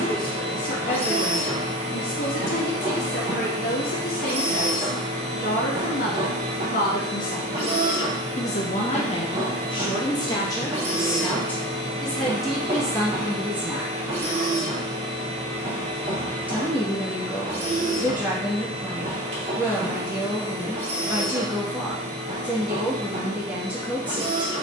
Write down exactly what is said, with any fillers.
Well, my dear old woman, I do go far. Then the old woman began to coax it.